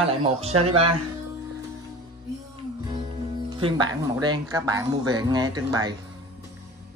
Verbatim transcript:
Lại một series ba phiên bản màu đen các bạn mua về nghe trưng bày